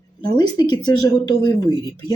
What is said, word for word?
Налисники – це вже готовий виріб.